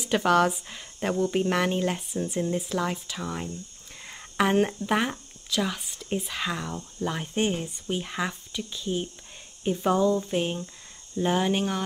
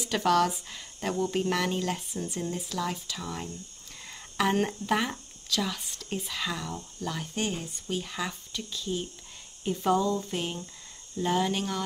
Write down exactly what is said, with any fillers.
most of us, there will be many lessons in this lifetime. And that just is how life is. We have to keep evolving, learning our